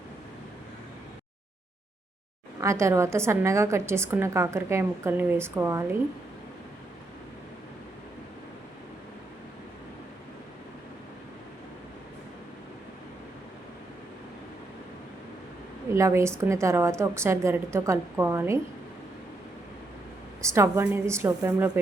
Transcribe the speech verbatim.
ఆ తర్వాత సన్నగా కట్ చేసుకున్న కాకరకాయ ముక్కల్ని వేసుకోవాలి. ఇలా వేసుకున్న తర్వాత ఒకసారి గరిటెతో కలుపుకోవాలి. స్టవ్ అనేది స్లో ఫ్లేమ్లో